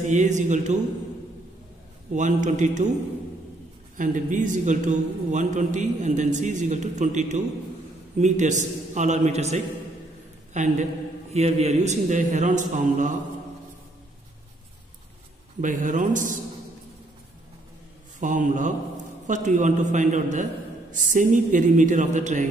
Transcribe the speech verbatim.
A is equal to one twenty-two and B is equal to one twenty and then C is equal to twenty-two meters, all are meters, right? And here we are using the Heron's formula. By Heron's formula, first we want to find out the semi perimeter of the triangle.